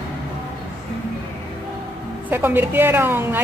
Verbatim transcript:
se convirtieron